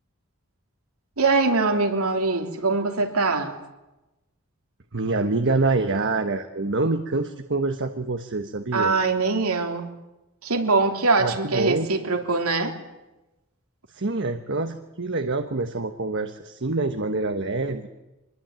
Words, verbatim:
E aí, meu amigo Maurício, como você tá? Minha amiga Nayara, eu não me canso de conversar com você, sabia? Ai, nem eu. Que bom, que Ah, ótimo que que é bom. recíproco, né? Sim, é. Nossa, que legal começar uma conversa assim, né, de maneira leve.